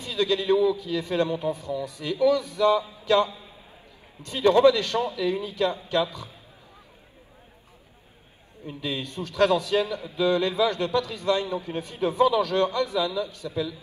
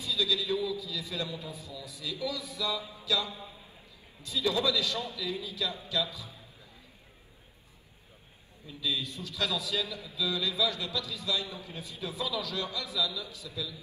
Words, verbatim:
fils de Galiléo qui ait fait la montée en France, et Osaka, une fille de Robin des Champs et Unica quatre, une des souches très anciennes de l'élevage de Patrice Vine, donc une fille de Vendangeur Alzane qui s'appelle